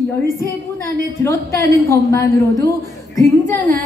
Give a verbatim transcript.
열세 분 안에 들었다는 것만으로도 굉장한